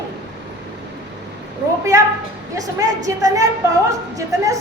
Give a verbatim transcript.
रुपया इसमें जितने बहुत जितने